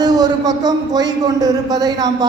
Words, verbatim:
ஒரு பக்கம் போய் கொண்டு இருப்பதை நாம்